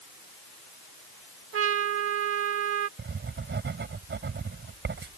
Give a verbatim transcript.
(no speech)